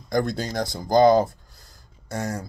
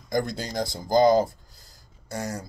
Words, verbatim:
everything that's involved. And